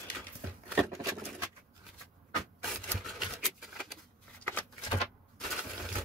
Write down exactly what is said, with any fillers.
(no speech)